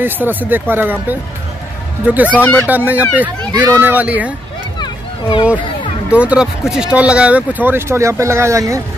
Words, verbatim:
इस तरह से देख पा रहे हो यहाँ पे, जो कि शाम के टाइम में यहाँ पे भीड़ होने वाली है। और दोनों तरफ कुछ स्टॉल लगाए हुए हैं, कुछ और स्टॉल यहाँ पे लगाए जाएंगे।